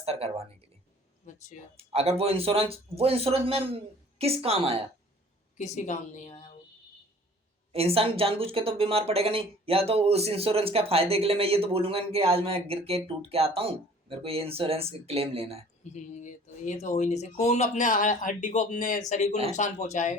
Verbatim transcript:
अस्तर करवाने के लिए। अच्छा। अगर वो इंश्योरेंस वो इंश्योरेंस में किस काम आया? किसी काम नहीं आया। वो इंसान जानबूझ के तो बीमार पड़ेगा नहीं, या तो उस इंश्योरेंस का फायदे के लिए मैं ये तो बोलूंगा कि आज मैं गिर के टूट के आता हूँ, मेरे को ये इंश्योरेंस क्लेम लेना है। ये तो ये तो हो ही नहीं सकता। कौन अपने हड्डी को अपने शरीर को नुकसान पहुंचाएगा?